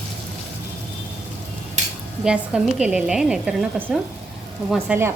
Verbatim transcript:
gas कमी केलेला आहे, नाहीतर ना कसं मसाले